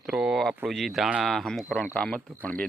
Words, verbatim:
મિત્રો આપણું જે ધાણા હમું કરવાનું કામ હતું પણ બે